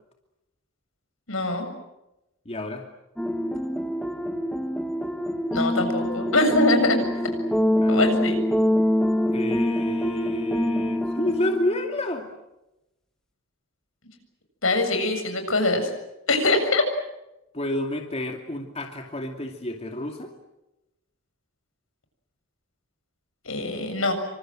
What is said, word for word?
No, ¿Y ahora? no, tampoco. ¿Cómo así? Eh, ¿Cuál es la regla? Dale, sigue diciendo cosas. ¿Puedo meter un A K cuarenta y siete rusa? Eh, no.